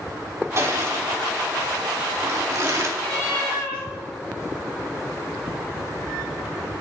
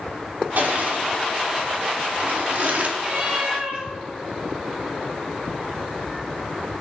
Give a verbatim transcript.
(no speech)